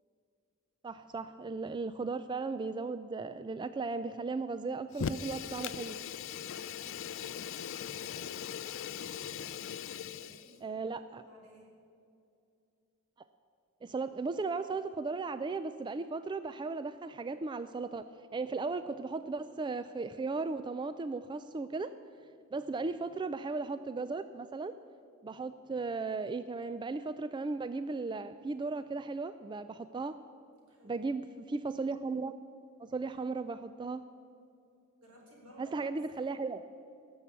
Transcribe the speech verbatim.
صح صح ال الخضار فعلًا بيزوّد للأكلة يعني بيخلّيها مغذية أكتر وفي نفس الوقت طعمه حلو. آآ لأ. أ السلط بُصّي أنا باعمل سلطة الخضار العادية بس بقى لي فترة باحاول أدخّل حاجات مع السلطة، يعني في الأول كنت باحط بس خ خيار وطماطم وخس وكده، بس بقى لي فترة باحاول أحط جزر مثلًا، باحط إيه كمان، بقى لي فترة كمان باجيب ال في دُرة كده حلوة ب باحطها، باجيب ف في فاصوليا حمرا، فاصوليا حمرا باحطها. باحس الحاجات دي بتخلّيها حلوة.